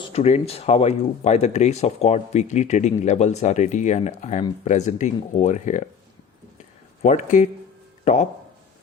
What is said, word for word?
Students, how are you? By the grace of God, weekly trading levels are ready and I am presenting over here. What K top